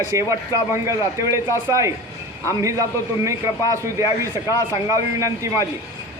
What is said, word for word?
शेवटचा भंग जातेवेळेचा असा आहे, आम्ही जातो तुम्ही कृपा असू द्यावी, सकाळ सांगावी विनंती माझी.